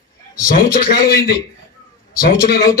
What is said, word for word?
సంవత్సర కాలం అయింది, సంవత్సరం అవుతుంది.